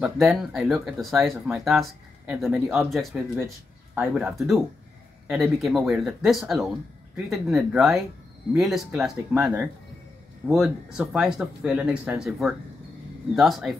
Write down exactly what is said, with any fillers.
But then I looked at the size of my task and the many objects with which I would have to do, and I became aware that this alone, treated in a dry, merely scholastic manner, would suffice to fulfill an extensive work. Thus, I